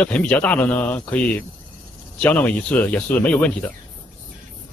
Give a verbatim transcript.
盆比较大的呢，可以浇那么一次也是没有问题的。